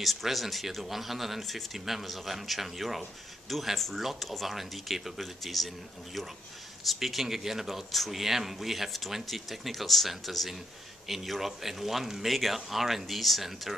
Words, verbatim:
is present here, the one hundred fifty members of AmCham Europe do have a lot of R and D capabilities in, in Europe. Speaking again about three M, we have twenty technical centers in, in Europe and one mega R and D center